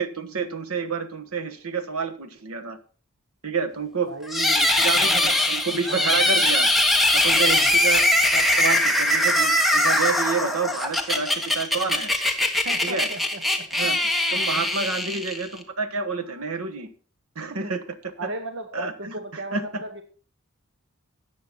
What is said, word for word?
तुमसे तुमसे एक बार तुमसे हिस्ट्री का सवाल पूछ लिया था, ठीक है, तुमको तुमको बीच में खड़ा कर दिया, तुमसे हिस्ट्री का सवाल पूछा, ये बताओ भारत के राष्ट्रपिता कौन है, ठीक है, तुम महात्मा गांधी की जगह तुम पता क्या बोले थे, नेहरू जी। अरे मतलब तुमको क्या पता था कि